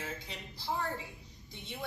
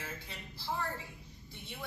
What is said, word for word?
American Party. The U